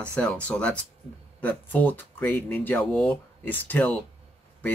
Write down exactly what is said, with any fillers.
cell. So that's the fourth grade Ninja War is still